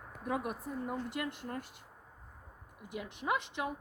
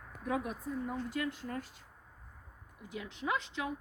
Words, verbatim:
drogocenną wdzięczność wdzięcznością.